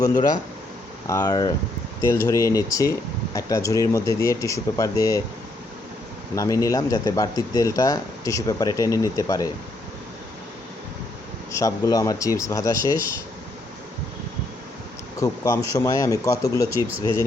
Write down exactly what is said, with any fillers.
বন্ধুরা আর তেল ঝরিয়ে নিচ্ছি। একটা ঝুড়ির মধ্যে দিয়ে টিস্যু পেপার দিয়ে নামিয়ে নিলাম যাতে বাড়তি তেলটা টিস্যু পেপারে টেনে নিতে পারে। সবগুলো আমার চিপস ভাজা শেষ। খুব কম সময়ে আমি কতগুলো চিপস ভেজে